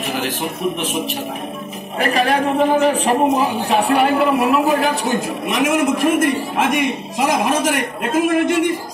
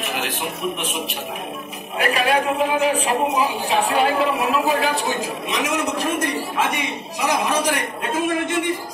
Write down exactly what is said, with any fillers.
ସମ୍ପୂର୍ଣ୍ଣ ସ୍ୱଚ୍ଛତା କାଳିଆ ଯୋଜନାରେ ସବୁ ଚାଷୀ ଭାଇଙ୍କର ମନକୁ ଏଇଟା ଛୁଇଁଛି। ମାନ୍ୟବର ମୁଖ୍ୟମନ୍ତ୍ରୀ ଆଜି ସାରା ଭାରତରେ ଏକମତ ହୋଇଛନ୍ତି।